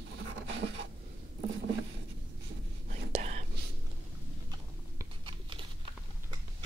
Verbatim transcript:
like that.